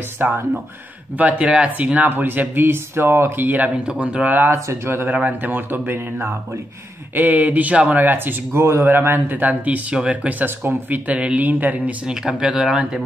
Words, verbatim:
quest'anno. Infatti ragazzi, il Napoli si è visto che ieri ha vinto contro la Lazio e ha giocato veramente molto bene il Napoli, e diciamo ragazzi, sgodo veramente tantissimo per questa sconfitta dell'Inter. Nel campionato veramente